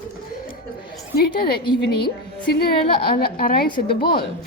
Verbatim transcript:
Later that evening, Cinderella arrives at the ball.